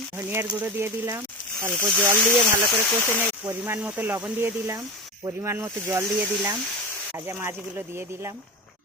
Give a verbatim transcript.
ধনিয়ার গুঁড়ো দিয়ে দিলাম, অল্প জল দিয়ে ভালো করে কষে নিয়ে পরিমাণ মতো লবণ দিয়ে দিলাম, পরিমাণ মতো জল দিয়ে দিলাম, ভাজা মাছগুলো দিয়ে দিলাম।